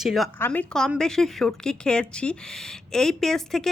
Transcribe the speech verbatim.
ছিল। আমি কম বেশি শুটকি খেয়েছি। এই পেজ থেকে